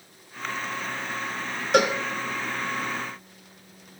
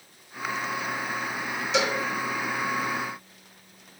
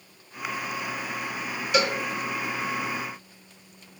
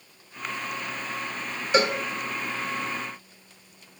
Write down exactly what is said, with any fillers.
(no speech)